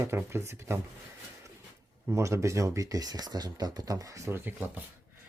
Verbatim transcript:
В принципі, там можна без нього обійтися, скажімо так, бо там зворотній клапан.